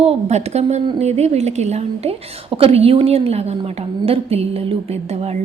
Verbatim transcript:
బతుకమ్మ అనేది వీళ్ళకి ఎలా అంటే ఒక రీయూనియన్ లాగా అనమాట. అందరూ పిల్లలు పెద్దవాళ్ళు